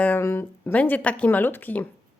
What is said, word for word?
Będzie taki malutki